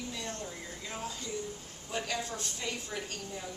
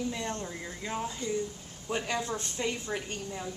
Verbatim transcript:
email or your Yahoo, whatever favorite email